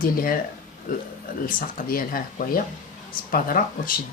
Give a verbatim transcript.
دير ليها الساق ديالها هكايا سبادره وتشد